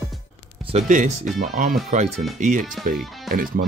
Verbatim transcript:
So this is my Arrma Kraton E X B, and it's my